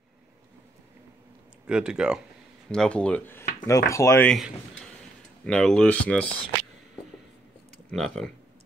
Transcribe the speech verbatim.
Good to go. No, no play, no looseness, nothing.